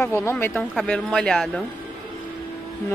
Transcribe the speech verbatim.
Por favor, não metam o cabelo molhado.